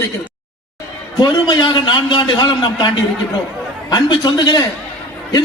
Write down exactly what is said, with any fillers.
பொறுமையாக நான்காண்டு காலம் நாம் தாண்டி இருக்கின்றோம். அன்பு சொந்தங்களே,